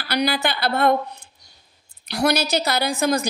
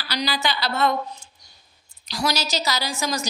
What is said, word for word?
अन्नाचा अभाव होण्याचे कारण समजले.